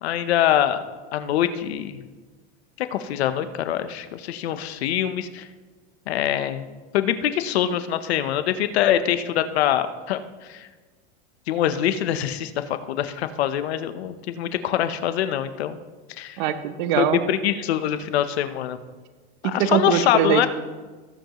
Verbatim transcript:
Ainda à noite. O que é que eu fiz à noite, cara? Eu acho que eu assisti uns filmes. É, foi bem preguiçoso meu final de semana. Eu devia ter, ter estudado pra. Tinha umas listas de exercícios da faculdade pra fazer, mas eu não tive muita coragem de fazer, não. Então, Ah, que foi bem legal. preguiçoso no final de semana. O que que Ah, você só no comprou de sábado, presente? né?